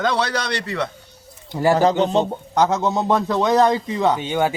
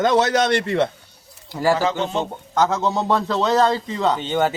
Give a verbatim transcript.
અરે હોય જ આવી પીવા આખા ગામમાં બંધ છે હોય જ આવી પીવા એ વાત